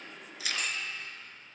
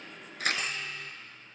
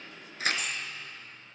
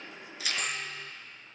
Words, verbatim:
(no speech)